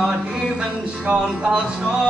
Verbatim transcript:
Even schon fast